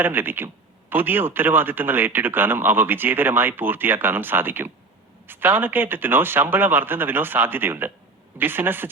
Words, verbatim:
അംഗീകാരം ലഭിക്കും. പുതിയ ഉത്തരവാദിത്തങ്ങൾ ഏറ്റെടുക്കാനും അവ വിജയകരമായി പൂർത്തിയാക്കാനും സാധിക്കും. സ്ഥാനക്കയറ്റത്തിനോ ശമ്പള വർധനവിനോ സാധ്യതയുണ്ട്. ബിസിനസ്